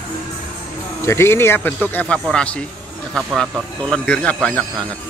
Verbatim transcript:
Jadi ini ya bentuk evaporasi, evaporator. Tuh lendirnya banyak banget.